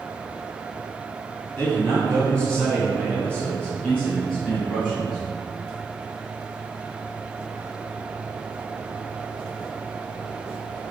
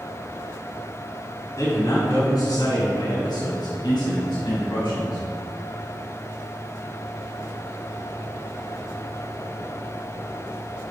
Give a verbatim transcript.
They do not govern society by episodes, incidents, and eruptions.